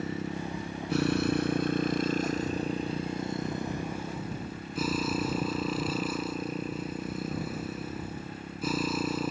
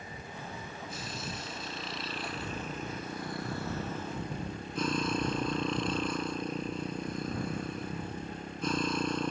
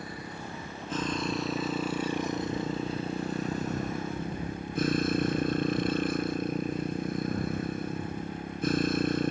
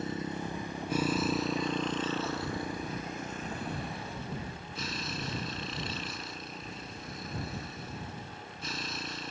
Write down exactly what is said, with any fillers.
You